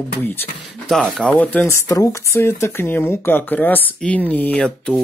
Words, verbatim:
быть. Так, а вот инструкции-то к нему как раз и нету.